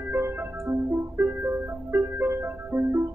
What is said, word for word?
(no speech)